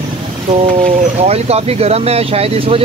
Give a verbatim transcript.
तो ऑयल काफ़ी गर्म है, शायद इस वजह